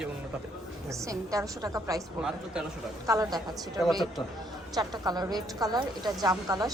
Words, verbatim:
Same তেরোশো টাকা price পড়বে, মাত্র তেরোশো টাকা। কালার দেখাচ্ছি, এটা চারটা কালার, রেড কালার, এটা জাম কালার,